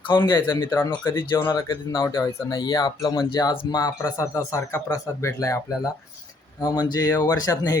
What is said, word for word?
खाऊन घ्यायचं मित्रांनो, कधीच जेवणाला कधीच नाव ठेवायचं नाही. हे आपलं म्हणजे आज महाप्रसादासारखा प्रसाद भेटला आहे आपल्याला, म्हणजे वर्षात नाही